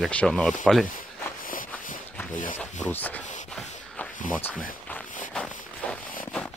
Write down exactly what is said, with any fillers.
Якщо воно відпалює, то є брус моцний.